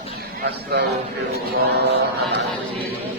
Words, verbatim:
Astaghfirullah.